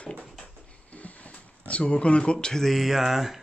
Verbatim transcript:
So we're going to go up to the uh,